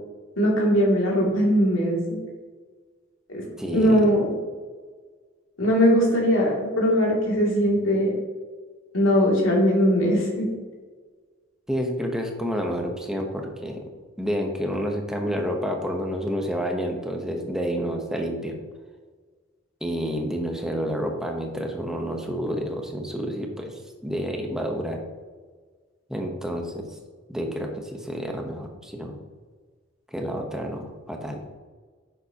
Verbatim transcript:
no cambiarme la ropa en un mes. Es- Sí, No, no me gustaría probar qué se siente no ducharme en un mes. sí, es, creo que es como la mejor opción porque de que uno se cambie la ropa, por lo menos uno se baña, entonces de ahí uno está limpio. Y de no sé, la ropa mientras uno no sude o se ensucie, pues de ahí va a durar. Entonces, de creo que sí sería la mejor opción, que la otra no, fatal.